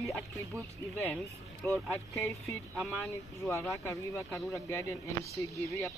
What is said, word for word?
attribute events or at K-Feed, Amani, Ruaraka River, Karura Garden, and Sigiriya